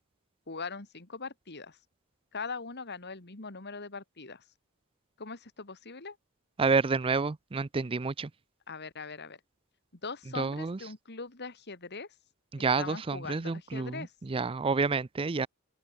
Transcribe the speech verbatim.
Jugaron cinco partidas. Cada uno ganó el mismo número de partidas. ¿Cómo es esto posible? A ver, de nuevo, no entendí mucho. A ver, a ver, a ver. Dos hombres Dos. de un club de ajedrez Ya, estaban dos hombres de jugando un al club. ajedrez. Ya, obviamente, ya.